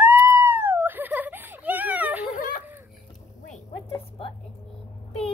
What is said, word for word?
Yeah! Wait, what does button mean?